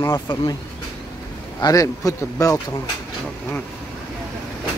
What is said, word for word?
off of me. I didn't put the belt on.